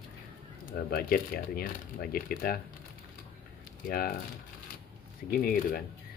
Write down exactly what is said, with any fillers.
uh, budget ya, artinya budget kita ya segini gitu kan.